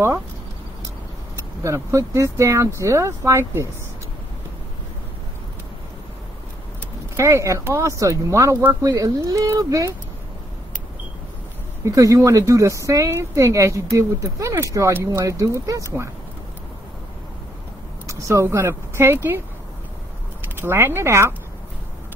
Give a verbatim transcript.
I'm going to put this down just like this. Okay, and also you want to work with it a little bit because you want to do the same thing as you did with the thinner straw you want to do with this one. So we're going to take it, flatten it out,